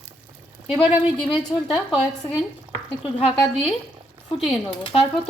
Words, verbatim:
এবার আমি ডিমের ঝোলটা কয়েক সেকেন্ড একটু ঢাকা দিয়ে ফুটিয়ে নেব। তারপর